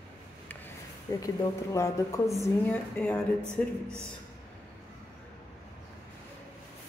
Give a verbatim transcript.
E aqui do outro lado, a cozinha é a área de serviço.